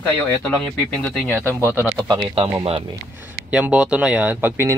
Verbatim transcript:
kayo, ito lang yung pipindutin nyo. Ito yung button na to, pakita mo mami. Yung button na yan, pag pinin